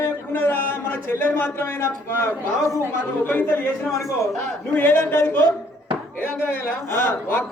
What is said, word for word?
మన చెల్లెలు మాత్రమైన బావకు మాత్రం ఉపయోగించాలి చేసినావు అనుకో, నువ్వు ఏదంటే అనుకో ఏదంటే